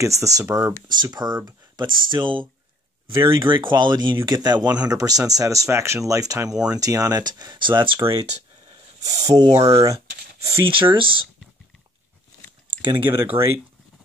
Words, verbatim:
gets the superb, superb, but still very great quality, and you get that one hundred percent satisfaction lifetime warranty on it. So that's great. For features, going to give it a great